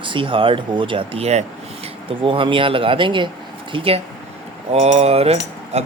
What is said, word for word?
सी hard हो जाती है। तो वो हम यहाँ लगा देंगे, ठीक है। और अब